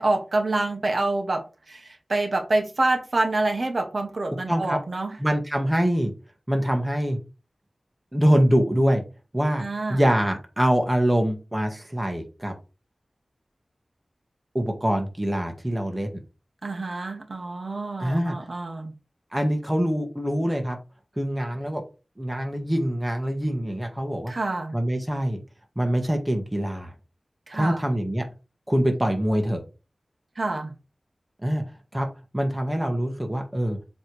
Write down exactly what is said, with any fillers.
ออกกำลัง ไปเอาแบบ ไปแบบ ไปฟาดฟันอะไรให้แบบความโกรธมันถูกต้องครออับ กเนาะ มันทำให้ มันทำให้ โดนดุด้วยว่า อ"อย่าา เอาอารมณ์มาใส่กับ" "อุปกรณ์กีฬาที่เราเล่น" อะฮะ อ๋อ อา เออ ๆ อันนี้เขารู้ รู้เลยครับ คือง้างแล้วแบบ ง้างแล้วยิง ง้างแล้วยิง อย่างเงี้ย เขาบอกว่า ค่"มัะ นไม่ใช่ มันไม่ใช่เกมกีฬา คถ้่าทะ ำอย่างเงี้ย คุณไปต่อยมวยเถอะ" ค่ะ อา ครับ มันทำให้เรารู้สึกว่า เออ